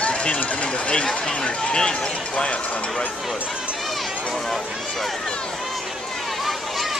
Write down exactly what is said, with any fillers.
Attending to number eight, Connor Shanks. Plants on the right foot. Going off the inside foot.